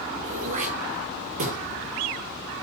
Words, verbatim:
(no speech)